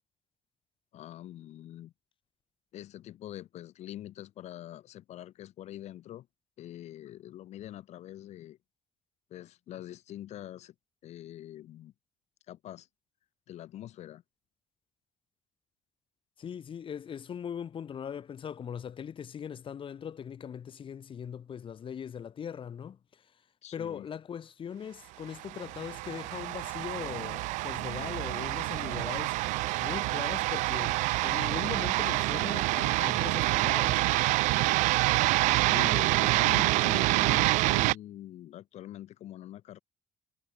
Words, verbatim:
am, este tipo de pues límites para separar qué es fuera y dentro, eh, lo miden a través de pues, las distintas eh, capas de la atmósfera. Sí, sí, es, es un muy buen punto, no lo había pensado. Como los satélites siguen estando dentro, técnicamente siguen siguiendo pues las leyes de la Tierra, ¿no? Pero Sí, la cuestión es, con este tratado es que deja un vacío pues legal o unas ambigüedades muy claras porque en ningún momento menciona otras entidades. no, no están actualmente como en una carrera.